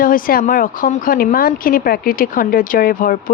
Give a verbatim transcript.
হৈছে আমাৰ অসমখন ইমানখিনি প্ৰাকৃতিক সৌন্দৰ্যৰে ভৰপূৰ।